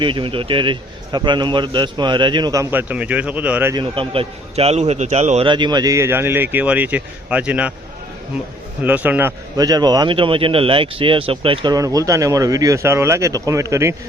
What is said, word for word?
મિત્રો અત્યારે છાપરા નંબર દસમાં હરાજીનું કામકાજ તમે જોઈ શકો છો. હરાજીનું કામકાજ ચાલુ છે, તો ચાલો હરાજીમાં જઈએ, જાણી લઈએ કેવા રહી છે આજના લસણના બજાર ભાવ. આ મિત્રો મારી ચેનલ લાઇક શેર સબસ્ક્રાઈબ કરવાનું ભૂલતા ને અમારો વિડીયો સારો લાગે તો કમેન્ટ કરીને